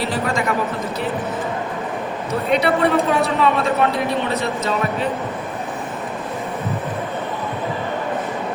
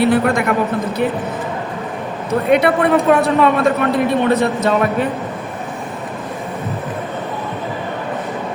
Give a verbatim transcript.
নির্ণয় করে দেখাবো আপনাদেরকে। তো এটা পরিমাপ করার জন্য আমাদের কন্টিনিউটি মোডে যাওয়া লাগবে।